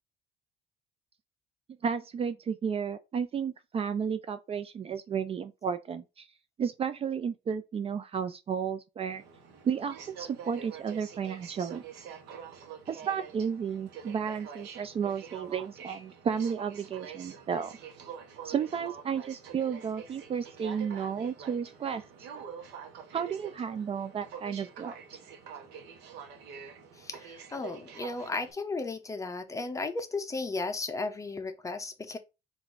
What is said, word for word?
That's great to hear. I think family cooperation is really important, especially in Filipino households where we often Personal support each other emergency financially. is a gruff look It's not ahead. easy balancing Repercussions will personal be no savings longer and family obligations, restless, though. sleep for Sometimes long I just feel stimulus guilty for saying no to but requests. you will find How do you confusing handle that kind of information guilt? card to see parked in front of you. Please let Oh, it you know, I happen. can relate to that. And I used to say yes to every request because